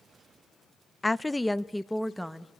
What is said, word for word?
After the young people were gone,